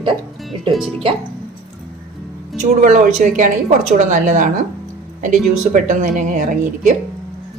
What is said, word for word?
ഇട്ട് വെച്ചിരിക്കാം. ചൂടുവെള്ളം ഒഴിച്ച് വെക്കുകയാണെങ്കിൽ കുറച്ചുകൂടെ നല്ലതാണ്. അതിൻ്റെ ജ്യൂസ് പെട്ടെന്ന് തന്നെ ഇറങ്ങിയിരിക്കും.